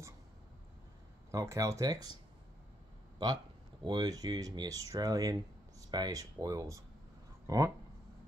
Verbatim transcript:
not Caltex, but always use my Australian Spanish oils, right?